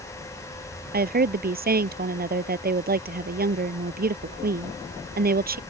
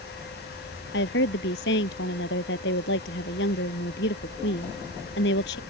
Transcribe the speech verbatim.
I have heard the bees saying to one another that they would like to have a younger and more beautiful queen, and they will change